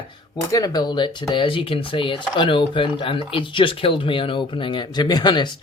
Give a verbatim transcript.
we're going to build it today. As you can see, it's unopened, and it's just killed me on opening it, to be honest.